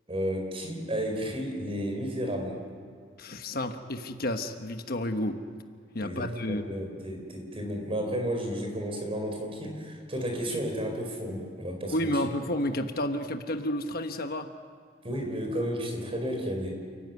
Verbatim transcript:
Euh, qui a écrit Les Misérables? Pff, simple, efficace, Victor Hugo. Il n'y a pas Exactement, de... ouais, t'es, t'es- t'es bon. Mais après, moi, je- j'ai commencé vraiment tranquille. Toi, ta question, elle était un peu fourbe, on va pas se Oui, mais un mentir. peu fort, mais capitale de, capitale de l'Australie, ça va. Oui, mais quand même, tu sais très bien qu'il y a des